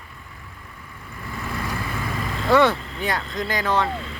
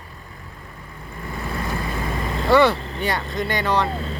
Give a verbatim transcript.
เออเนี่ยคือแน่นอน